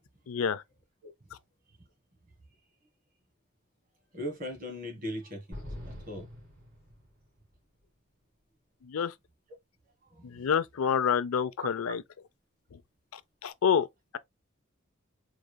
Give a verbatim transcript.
Yeah. Real friends don't need daily check-ins at all. Just just one random call like, oh,